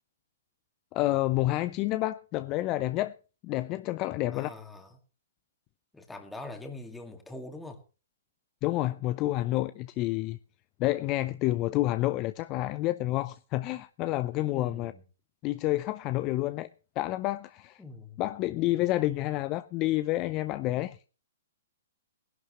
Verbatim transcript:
Ờ, mùng hai tháng chín đó bác, tầm đấy là đẹp nhất, đẹp nhất trong các loại đẹp luôn á. À, tầm đó là giống như vô mùa thu đúng không? Đúng rồi, mùa thu Hà Nội thì đấy, nghe cái từ mùa thu Hà Nội là chắc là anh biết rồi đúng không? Nó là một cái Ừ. mùa mà đi chơi khắp Hà Nội được luôn đấy, đã lắm bác. Ừ. Bác định đi với gia đình hay là bác đi với anh em bạn bè đấy?